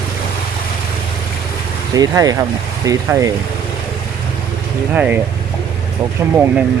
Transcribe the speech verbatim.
สีไทยครับเนี่ยสีไทยสีไทยตกชั่วโมงหนึ่ง